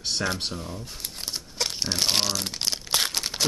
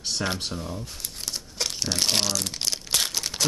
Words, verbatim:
Samsonov, and on